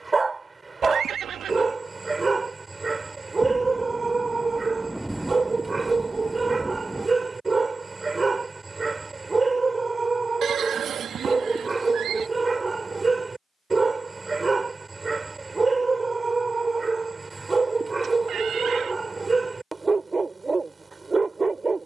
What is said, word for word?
(no speech)